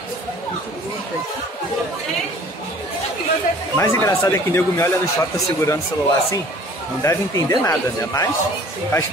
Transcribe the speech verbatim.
O mais engraçado é que nego me olha no shopping segurando o celular assim, não deve entender nada, né? Mas faz